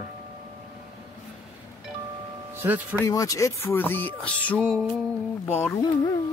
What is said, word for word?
So that's pretty much it for the Subaru.